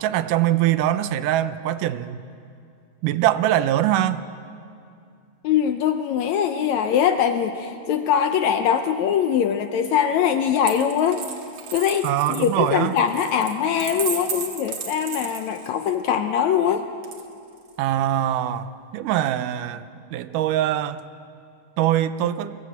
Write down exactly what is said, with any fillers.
chắc là trong em vê đó nó xảy ra một quá trình biến động rất là lớn ha. Ừ, tôi cũng nghĩ là như vậy á, tại vì tôi coi cái đoạn đó tôi cũng không hiểu là tại sao nó lại như vậy luôn á. Tôi thấy Ờ, nhiều đúng cái rồi phân á. cảnh nó ảo ma luôn á, tôi không hiểu sao mà lại có phân cảnh đó luôn á. À, nếu mà để tôi ờ, tôi tôi có